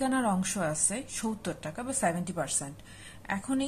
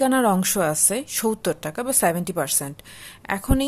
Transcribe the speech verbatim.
কেনার অংশ আছে সত্তর টাকা বা সেভেন্টি পার্সেন্ট। এখন